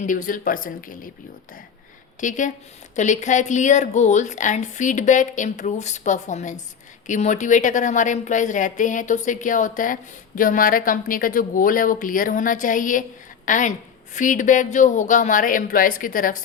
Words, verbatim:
Individual person के लिए भी होता है, ठीक है। तो लिखा है clear goals and feedback improves performance, कि मोटिवेट अगर हमारे एम्प्लॉयज़ रहते हैं तो उससे क्या होता है, जो हमारा कंपनी का जो गोल है वो क्लियर होना चाहिए, एंड फीडबैक जो होगा हमारे एम्प्लॉयज़ की तरफ से